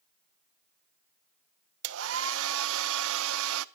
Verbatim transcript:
(no speech)